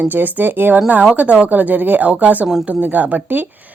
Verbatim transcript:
చేస్తే ఏమన్నా అవకతవకలు జరిగే అవకాశం ఉంటుంది కాబట్టి